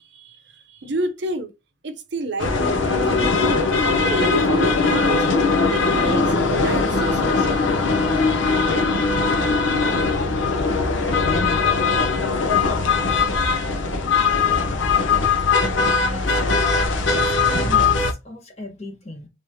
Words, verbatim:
Do you think it's the lighting or the beauty in the falling leaves that makes a night so special? It's a mix of everything.